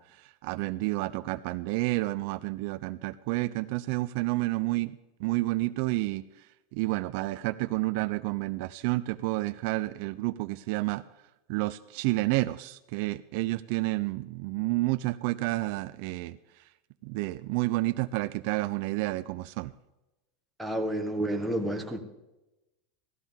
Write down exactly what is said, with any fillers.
aprendido a tocar pandero, hemos aprendido a cantar cueca, entonces es un fenómeno muy, muy bonito y, y bueno, para dejarte con una recomendación te puedo dejar el grupo que se llama Los Chileneros, que ellos tienen muchas cuecas eh, de, muy bonitas para que te hagas una idea de cómo son. Ah, bueno, bueno, los voy a escuchar.